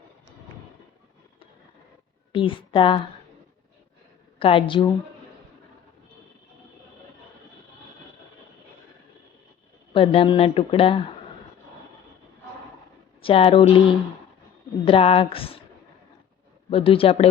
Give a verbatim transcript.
પિસ્તા, કાજુ, બદામના ટુકડા, ચારોલી, દ્રાક્ષ બધું જ આપણે